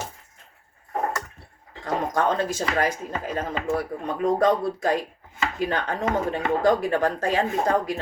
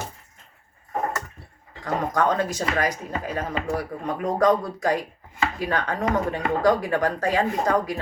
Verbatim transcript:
Kang makaon na gisa rice di na kailangan maglugaw. Kung maglugaw gud kay gina ano magud ang lugaw ginabantayan bitaw gina